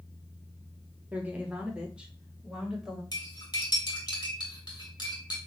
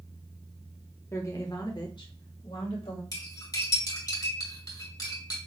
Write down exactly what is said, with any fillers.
Sergey Ivanovich wound up the